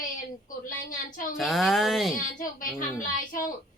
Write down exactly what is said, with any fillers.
เป็นกดรายงานช่องใช่กดรายงานช่องไปทำลายช่อง